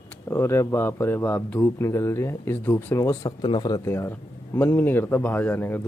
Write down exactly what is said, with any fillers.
अरे बाप रे बाप, धूप निकल रही है। इस धूप से मेरे को सख्त नफरत है यार, मन भी नहीं करता बाहर जाने का।